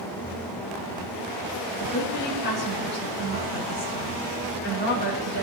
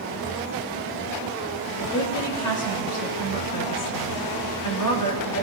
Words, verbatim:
Luke passengers had come up with us, and Robert